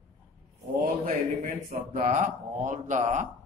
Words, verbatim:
all the elements of the all the